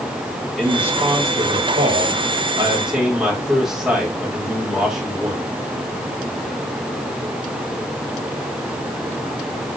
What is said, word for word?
In response to her call, I obtained my first sight of the new Martian woman.